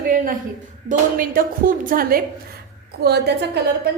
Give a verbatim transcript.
वेळ नाही, दोन मिनटं खूप झाले. त्याचा कलर पण